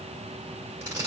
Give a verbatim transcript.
(no speech)